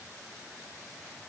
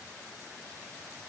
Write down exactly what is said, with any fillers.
(no speech)